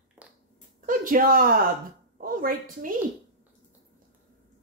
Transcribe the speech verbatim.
Good job. All right to me.